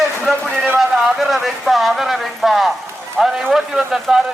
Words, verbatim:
சிறப்பு நினைவாக அகர வெண்பா அகர வெண்பா அதனை ஓட்டி வந்த சாரதி